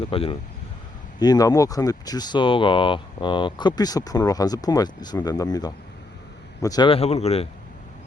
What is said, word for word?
까지는 이 나무가 칸데 질소가 어, 커피 스푼으로 한 스푼만 있으면 된답니다. 뭐 제가 해보는 그래.